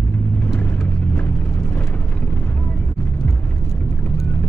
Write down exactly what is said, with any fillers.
(no speech)